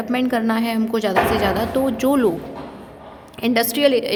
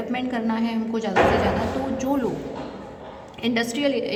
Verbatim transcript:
development करना है हमको ज़्यादा से ज़्यादा, तो जो लोग इंडस्ट्रियल